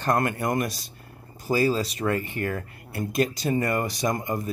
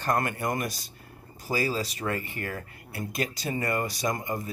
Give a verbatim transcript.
common illness playlist right here and get to know some of the